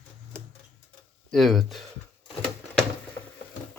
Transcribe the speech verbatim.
Evet.